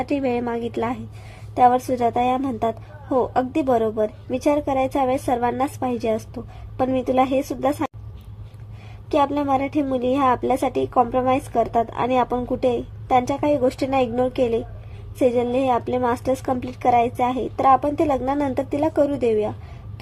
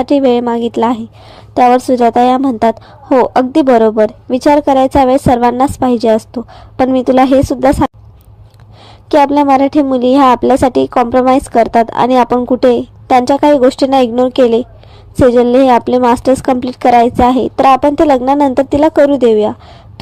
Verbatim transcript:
साठी वेळ मागितला आहे. त्यावर सुजाता या म्हणतात, हो अगदी बरोबर, विचार करायचा वेळ सर्वांनाच पाहिजे असतो. पण मी तुला हे सुद्धा सांग की आपल्या मराठी मुली ह्या आपल्यासाठी कॉम्प्रोमाइज करतात आणि आपण कुठे त्यांच्या काही गोष्टींना इग्नोर केले. सेजलने हे आपले मास्टर्स कंप्लीट करायचे आहे तर आपण ते लग्नानंतर तिला करू देऊया.